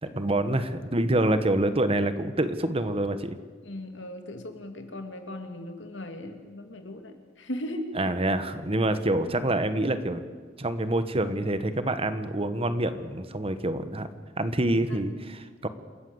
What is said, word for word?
Lại còn bón này, bình thường là kiểu lứa tuổi này là cũng tự xúc được một rồi mà chị. Ừ, ờ, tự xúc mà cái con bé con thì mình nó cứ ngời ấy, vẫn phải đút đấy. À thế à, nhưng mà kiểu chắc là em nghĩ là kiểu trong cái môi trường như thế thấy các bạn ăn uống ngon miệng xong rồi kiểu hạ- ăn thi ấy, thì có